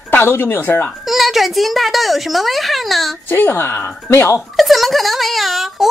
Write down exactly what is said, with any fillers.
大豆就没有丝了。那转基因大豆有什么危害呢？这个嘛，没有。怎么可能没有？我